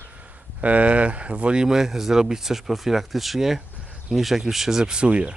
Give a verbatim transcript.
e, wolimy zrobić coś profilaktycznie, niż jak już się zepsuje.